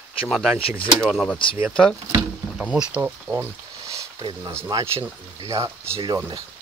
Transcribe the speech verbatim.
Чемоданчик зеленого цвета, потому что он предназначен для зеленых.